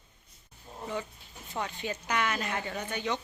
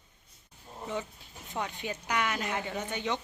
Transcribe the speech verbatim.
รถ Ford Fiesta นะคะเดี๋ยวเราจะยก